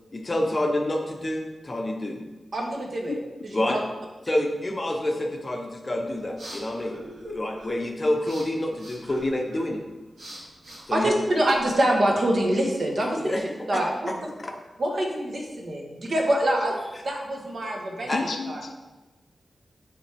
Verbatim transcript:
You tell Tanya not to do, Tanya do. I'm going to do it. Right? So you might as well say to Tanya, just go and do that. You know what I mean? Right? Where you tell Claudine not to do, Claudine ain't doing it. So I just couldn't understand why Claudine listened. I was thinking, like, why are you listening? Do you get what? Like, that was my revenge.